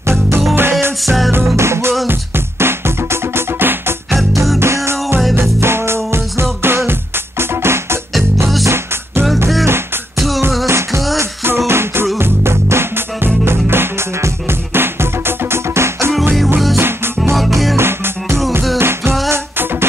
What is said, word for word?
Tucked away inside of the woods. Had to get away before it was no good. It was burning till it was good through and through. And we was walking through the park.